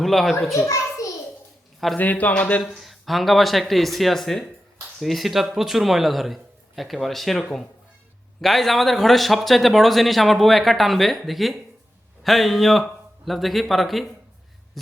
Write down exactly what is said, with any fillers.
ধুলা হয় প্রচুর। আর যেহেতু আমাদের ভাঙ্গা বাসায় একটা এসি আছে, তো এসিটা প্রচুর ময়লা ধরে একেবারে সেরকম। গাইজ আমাদের ঘরের সবচাইতে বড় জিনিস আমার বউ একা টানবে, দেখি হ্যাঁ লাভ দেখি পারো কি